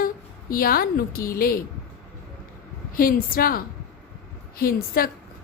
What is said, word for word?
या नुकीले, हिंस्रा, हिंसक,